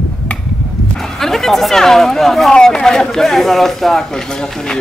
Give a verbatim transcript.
Ma dove cazzo siamo? No, no, no, no, prima lo stacco, ho sbagliato io.